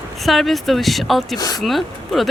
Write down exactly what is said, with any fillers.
serbest dalış altyapısını burada